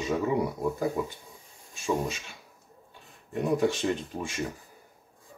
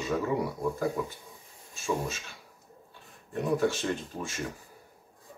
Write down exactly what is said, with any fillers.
Уже огромно. Вот так вот солнышко. И оно вот так светит лучи.